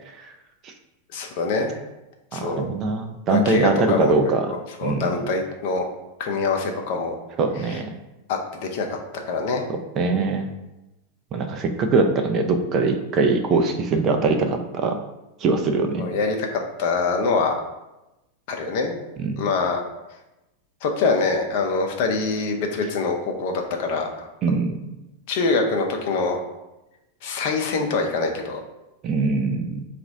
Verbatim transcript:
そうだね。ああ、でもそう。な、まあ、団体が当たるか怪我とかもどうか。いろいろ、そう、団うん。体の組み合わせとかもそうね。あってできなかったからね。そうね。まあ、なんかせっかくだったらね、どっかで一回公式戦で当たりたかった気はするよね。やりたかったのはあるよね。うん。まあ、そっちはね、あの、二人別々の高校だったから、うん。中学の時の再戦とはいかないけど、うん。